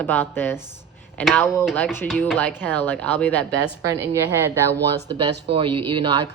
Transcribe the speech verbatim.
about this. And I will lecture you like hell. Like, I'll be that best friend in your head that wants the best for you, even though I